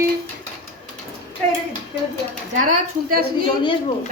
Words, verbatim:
যারা শুনতে আসেনি জল নিয়ে আসবো।